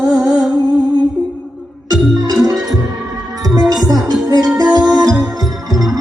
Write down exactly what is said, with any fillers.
เป็นสัตว์เป็นดาว